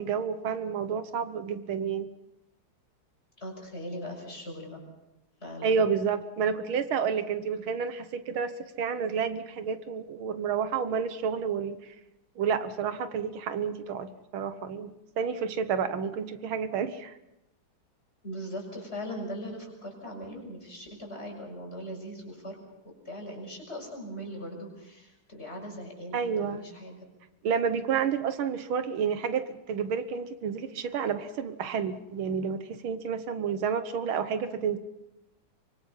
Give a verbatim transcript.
الجو فعلا الموضوع صعب جدا يعني. اه تخيلي بقى في الشغل بقى ايوه فعلا. بالظبط، ما انا كنت لسه هقول لك، انت متخيله ان انا حسيت كده بس في ساعه نازله اجيب حاجات و- ومروحه ومال الشغل وال... ولا بصراحه كان ليكي حق ان انت تقعدي بصراحه يعني. استني في الشتاء بقى ممكن تشوفي حاجه تانية. بالظبط فعلا ده اللي انا فكرت اعمله، ان في الشتاء بقى يبقى الموضوع لذيذ وفرق وبتاع، لان الشتاء اصلا ممل برضو، بتبقي قاعده زهقانه ما ايوه، بتعمليش حاجه. لما بيكون عندك اصلا مشوار يعني حاجه ت- تجبرك ان انت تنزلي في الشتاء، انا بحس بيبقى حلو يعني لما تحسي ان انت مثلا ملزمه بشغل او حاجه فتنزلي